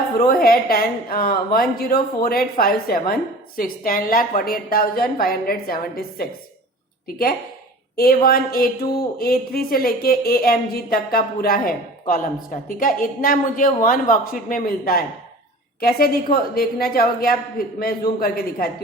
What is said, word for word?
row है ten uh, one zero four eight five seven six ten lakh forty eight thousand five hundred seventy six. ठीक है, ए one A to A three से लेके A M G तक का पूरा है कॉलम्स का. ठीक है, इतना मुझे वन वर्कशीट में मिलता है. कैसे देखो देखना चाहोगे आप, मैं जूम करके दिखाती हूँ.